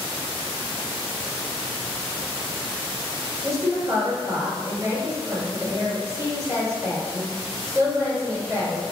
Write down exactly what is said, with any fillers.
Mister McCullough coughed and drank his punch with an air of exceeding satisfaction, still glancing at Travis